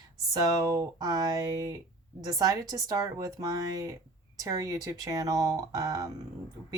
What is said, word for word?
So I decided to start with my tarot YouTube channel um,